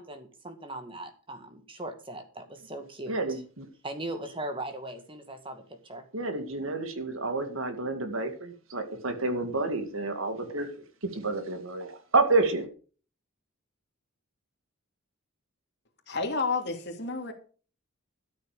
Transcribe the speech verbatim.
something, something on that um, short set that was so cute. Yeah, did, I knew it was her right away as soon as I saw the picture. Yeah, did you notice she was always by Glenda Baker? It's like it's like they were buddies in all the pictures. Get your butt up there, buddy. Up there, she is. Hey y'all, this is Marie.